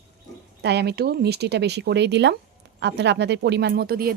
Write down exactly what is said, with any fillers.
তাই আমি একটু মিষ্টিটা বেশি করেই দিলাম। আপনারা আপনাদের পরিমাণ মতো দিয়ে